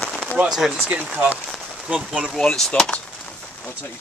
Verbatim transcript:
Right, boys, let's get in the car. Come on, while, while it's stopped. I'll take you